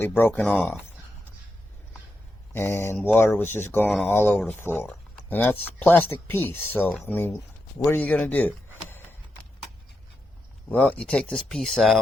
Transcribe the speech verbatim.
broken off, and water was just going all over the floor. And that's a plastic piece, so I mean, what are you going to do? Well, you take this piece out.